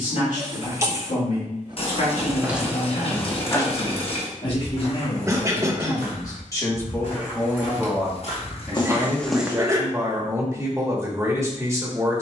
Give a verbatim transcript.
snatched the packet from me, scratching the back of my hand, as if his name was hands. Shins pulled the colon abroad, and finding the rejection by our own people of the greatest piece of work